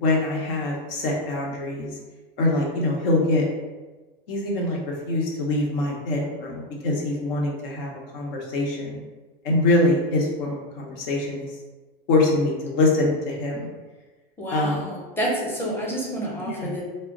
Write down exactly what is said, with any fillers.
when I have set boundaries or, like, you know, he'll get he's even, like, refused to leave my bedroom because he's wanting to have a conversation, and really his form of a conversation is forcing me to listen to him. Um Wow, that's so I just wanna offer Yeah. that